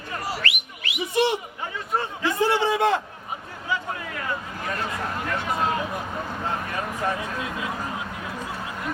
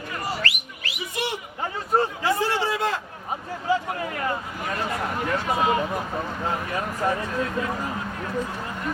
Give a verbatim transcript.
Yusuf! Ya Yusuf! Gitsene buraya be! Amca bırak orayı ya! Yarım saat. Yarım saat. Yarım saat.